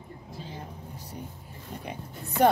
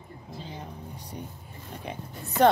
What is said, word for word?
Tail, you see. Okay, so